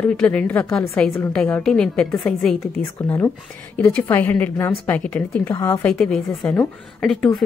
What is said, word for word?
వీటిలో రెండు రకాల సైజులు ఉంటాయి కాబట్టి నేను పెద్ద సైజు అయితే తీసుకున్నాను. ఇది వచ్చి ఫైవ్ హండ్రెడ్ గ్రామ్స్ ప్యాకెట్ అండి. దీంట్లో హాఫ్ అయితే వేసేసాను, అంటే టూ